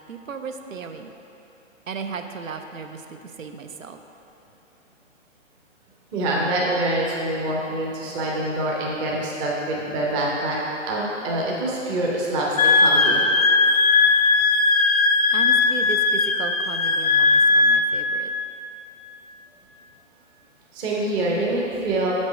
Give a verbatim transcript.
People were staring, and I had to laugh nervously to save myself. Yeah, that reminds me walking into sliding door and getting stuck with the backpack. Uh, uh, it was pure slapstick comedy. Honestly, these physical comedy moments are my favorite. Same here, they make me feel